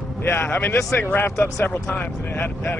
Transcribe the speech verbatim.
Yeah, I mean, this thing wrapped up several times, and it had, had